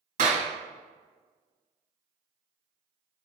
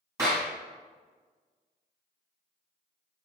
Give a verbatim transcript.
(no speech)